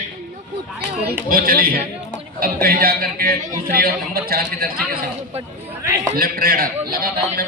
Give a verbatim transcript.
वो चली है। अब कहीं जाकर के दूसरी और नंबर चार की जर्सी के साथ लेफ्ट राइडर लगातार